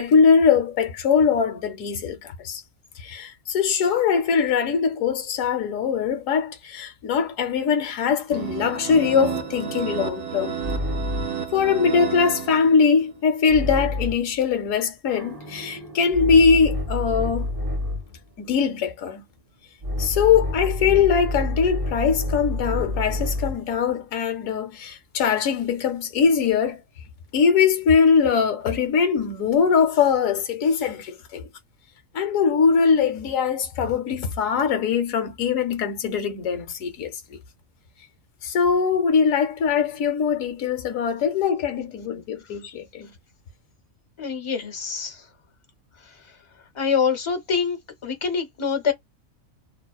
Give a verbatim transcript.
regular uh, petrol or the diesel cars. So, sure, I feel running the costs are lower, but not everyone has the luxury of thinking long term. For a middle class family, I feel that initial investment can be a deal breaker. So I feel like until price come down, prices come down, and uh, charging becomes easier, E Vs will uh, remain more of a city-centric thing. And the rural India is probably far away from even considering them seriously. So, would you like to add few more details about it? Like anything would be appreciated. Uh, Yes. I also think we can ignore the